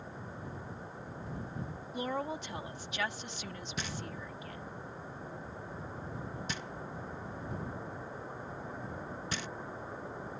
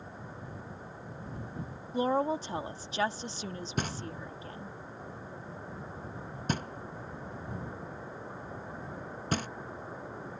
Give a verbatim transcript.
Laura will tell us just as soon as we see her again.